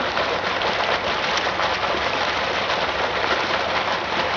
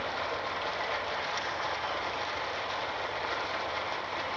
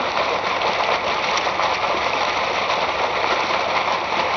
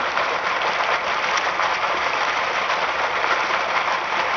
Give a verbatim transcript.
(no speech)